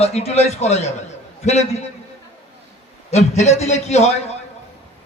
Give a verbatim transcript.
Utilise করা যাবে, ফেলে দিই। ফেলে দিলে কি হয়,